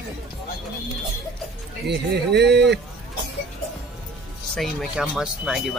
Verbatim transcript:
सही में क्या मस्त मैगी